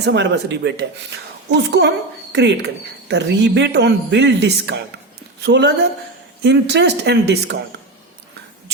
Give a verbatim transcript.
हमारे पास रिबेट है, उसको हम क्रिएट करें। तो रिबेट ऑन बिल डिस्काउंट सोलह हजार, इंटरेस्ट एंड डिस्काउंट